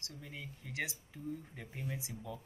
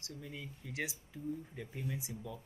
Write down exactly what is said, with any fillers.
So when you, you just do the payment symbol